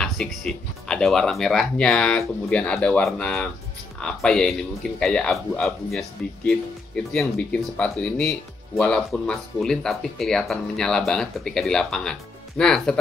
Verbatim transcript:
asik sih. Ada warna merahnya, kemudian ada warna apa ya ini, mungkin kayak abu-abunya sedikit. Itu yang bikin sepatu ini walaupun maskulin tapi kelihatan menyala banget ketika di lapangan. Nah, setelah